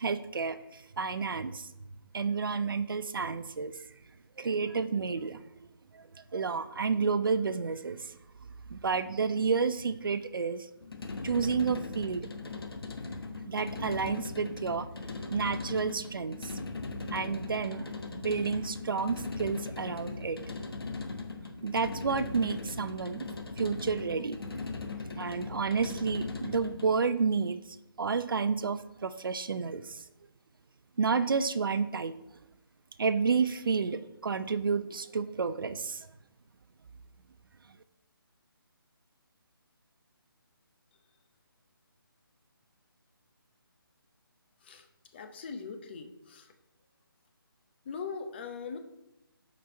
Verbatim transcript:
healthcare, finance, environmental sciences, creative media, law, and global businesses. But the real secret is choosing a field that aligns with your natural strengths and then building strong skills around it. That's what makes someone future ready. And honestly, the world needs all kinds of professionals, not just one type. Every field contributes to progress. Absolutely. No, uh, no